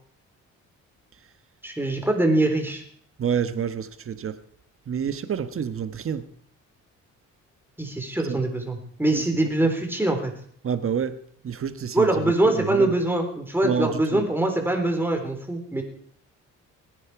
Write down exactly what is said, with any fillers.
Je- J'ai pas d'amis riches. Ouais, je vois, je vois ce que tu veux dire. Mais je sais pas, j'ai l'impression qu'ils ont besoin de rien. Si, c'est sûr, ils ont des besoins. Mais c'est des besoins futiles, en fait. Ouais, bah ouais. Il faut juste Tu essayer vois, de leurs dire ok, besoins, c'est bah pas nos voilà. besoins. Tu vois, Non, leurs du besoins, tout. pour moi, c'est pas un besoin, je m'en fous. Mais